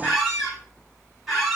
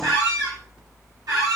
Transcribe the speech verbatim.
(no speech)